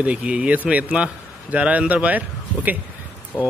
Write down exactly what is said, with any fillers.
देखिए ये इसमें इतना जा रहा है अंदर वायर, ओके। और